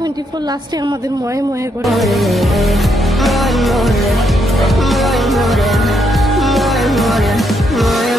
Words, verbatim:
twenty four লাস্টে আমাদের ময়ে ময়ে করে